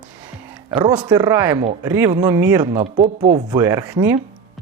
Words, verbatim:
Розтираємо рівномірно по поверхні.